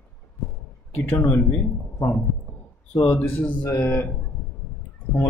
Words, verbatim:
ketone will be found. So this is a